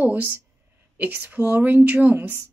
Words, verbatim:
exploring drones.